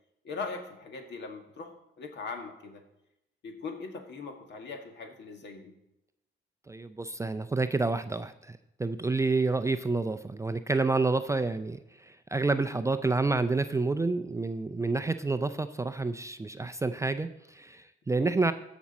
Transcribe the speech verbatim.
إيه رأيك في الحاجات دي لمّا بتروح حديقة عامة كده، بيكون إيه تقييمك وتعليقك للحاجات اللي زي دي؟ طيب بُص، هناخدها كده واحدة، واحدة. أنت بتقول لي رأيي في النضافة، لو هنتكلم عن النضافة يعني أغلب الحدائق العامة عندنا في المدن من من ناحية النضافة بصراحة مش مش أحسن حاجة، لإن إحنا